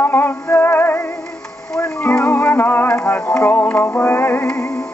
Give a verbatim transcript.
Summer day when you and I had strolled away